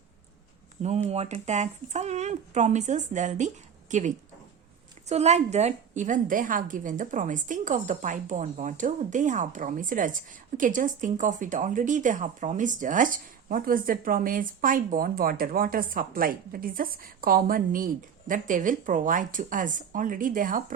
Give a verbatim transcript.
No water tax. Some promises they'll be giving. So like that, even they have given the promise. Think of the pipe-borne water. They have promised us. Okay, just think of it. Already they have promised us. What was that promise? Pipe-borne water, water supply. That is a common need that they will provide to us. Already they have